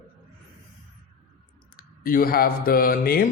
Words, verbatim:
You have the name